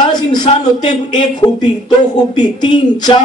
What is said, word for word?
आज इंसान होते हैं, एक खूबी, दो खूबी, तीन, चार